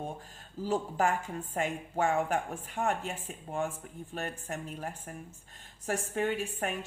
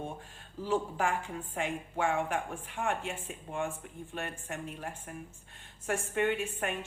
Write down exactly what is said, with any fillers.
or look back and say, wow, that was hard. Yes, it was, but you've learned so many lessons. So Spirit is saying